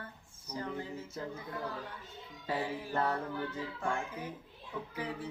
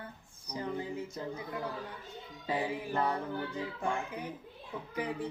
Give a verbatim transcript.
ਸੋਨੇ ਦੀ ਚਮਕ ਨਾਲ ਪੈਰੀ ਲਾਲ ਮੁਝੇ ਪਾ ਕੇ ਹੁੱਕੇ ਦੀ